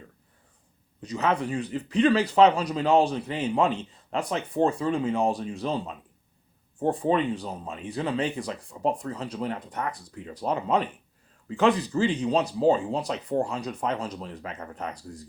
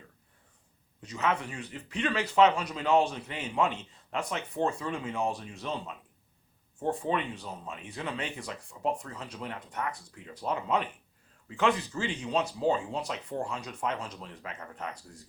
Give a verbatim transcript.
Because you have to use, if Peter makes five hundred million dollars in Canadian money, that's like four hundred thirty million dollars in New Zealand money. four hundred forty New Zealand money. He's going to make is like about three hundred million dollars after taxes, Peter. It's a lot of money. Because he's greedy, he wants more. He wants like four hundred, five hundred million dollars back after taxes because he's